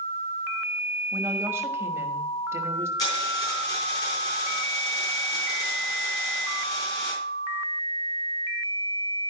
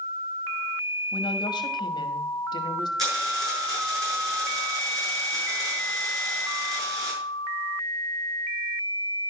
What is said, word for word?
When Alyosha came in, dinner was...